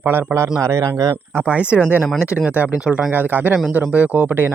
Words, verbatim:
பலர் பலர்னு அரைகிறாங்க. அப்போ ஐஸ்வர்யா வந்து என்னை மன்னிச்சிடுங்க அப்படின்னு சொல்கிறாங்க. அதுக்கு அபிராமி வந்து ரொம்பவே கோவப்பட்டு